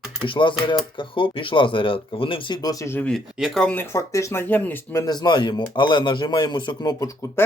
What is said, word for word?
Пішла зарядка, хоп, пішла зарядка. Вони всі досі живі. Яка в них фактична ємність, ми не знаємо. Але нажимаємо цю кнопочку Т.